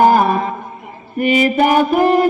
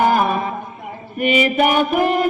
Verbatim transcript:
Sita